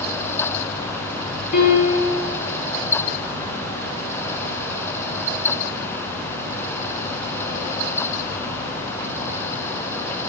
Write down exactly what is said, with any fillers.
(no speech)